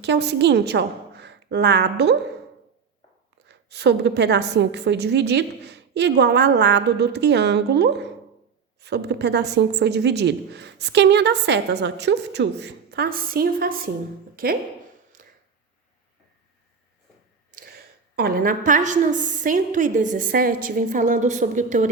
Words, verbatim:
que é o seguinte, ó, lado sobre o pedacinho que foi dividido, igual a lado do triângulo sobre o pedacinho que foi dividido. Esqueminha das setas, ó, tchuf, tchuf, facinho, facinho, ok? Olha, na página cento e dezessete, vem falando sobre o teorema